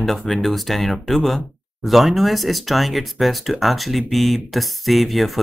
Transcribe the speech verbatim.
of Windows ten in October, ZoinOS is trying its best to actually be the savior for